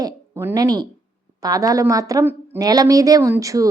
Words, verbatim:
ఉన్నని పాదాలు మాత్రం నేల మీదే ఉంచు.